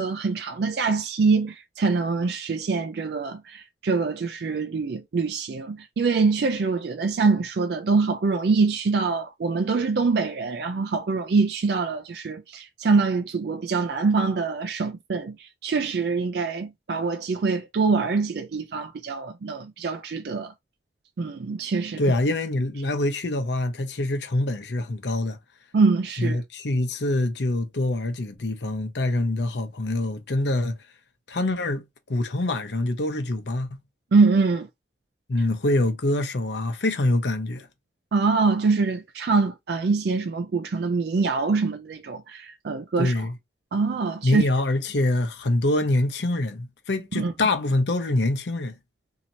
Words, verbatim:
呃很长的假期才能实现这个这个就是旅旅行。因为确实我觉得像你说的，都好不容易去到，我们都是东北人，然后好不容易去到了就是相当于祖国比较南方的省份，确实应该把握机会多玩几个地方，比较能比较值得。嗯，确实比，对啊，因为你来回去的话，它其实成本是很高的。嗯，是。你去一次就多玩儿几个地方，带上你的好朋友，真的，他那儿古城晚上就都是酒吧，嗯嗯。嗯，会有歌手啊，非常有感觉。哦，就是唱呃一些什么古城的民谣什么的那种呃歌手。对，哦，确实。民谣，而且很多年轻人，非就嗯。大部分都是年轻人。